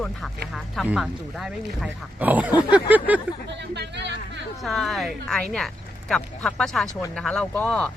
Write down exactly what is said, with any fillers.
โดนผลักนะคะทำปากจู่ได้ไม่มีใครผลักใช่ไอ้เนี่ยกับพรรคประชาชนนะคะเราก็